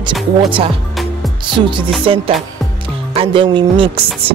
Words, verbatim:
water two to the center, and then we mixed.